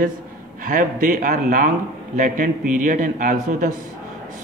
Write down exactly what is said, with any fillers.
have they are long latent period, and also the